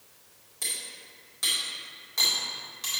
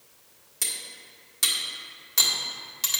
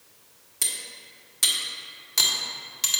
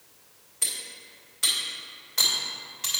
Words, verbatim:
(no speech)